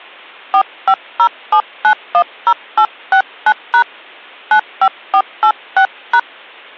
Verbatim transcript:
(no speech)